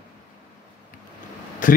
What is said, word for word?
three